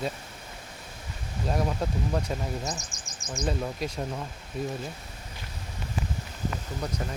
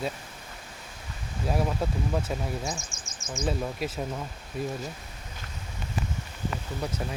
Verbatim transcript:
ಜಾಗ ಮಾತ್ರ ತುಂಬ ಚೆನ್ನಾಗಿದೆ, ಒಳ್ಳೆ ಲೊಕೇಶನು, ವ್ಯೂವಲ್ಲಿ ತುಂಬ ಚೆನ್ನಾಗಿದೆ.